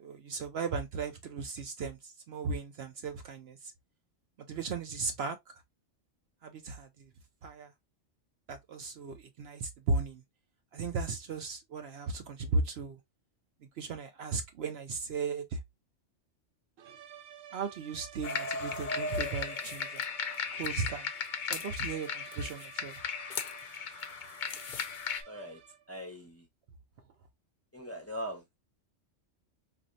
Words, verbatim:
So you survive and thrive through systems, small wins, and self kindness. Motivation is the spark, habits are the fire that also ignites the burning. I think that's just what I have to contribute to the question I asked when I said, how do you stay motivated when February change and cold start? So I'd love to hear your contribution myself. All right. I think that there are